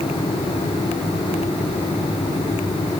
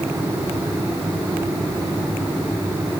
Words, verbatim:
(no speech)